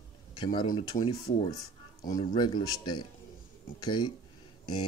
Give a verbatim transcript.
Came out on the twenty-fourth on the regular stack. Okay?